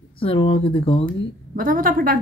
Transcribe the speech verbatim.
सरवा के दिखाओगी, बता बता फटाक